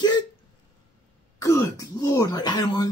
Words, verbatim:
Get good Lord, like I don't want